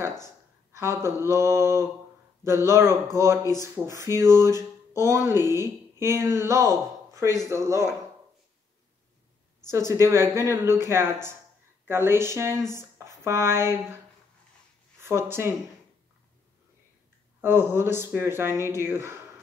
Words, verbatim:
at how the law, the law of God is fulfilled only in love. Praise the Lord. So today we are going to look at Galatians five fourteen. Oh, Holy Spirit, I need you.